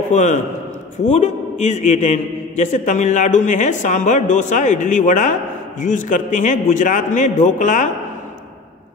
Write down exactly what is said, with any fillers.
Food is eaten. जैसे तमिलनाडु में है सांभर, डोसा, इडली, वड़ा यूज करते हैं। गुजरात में ढोकला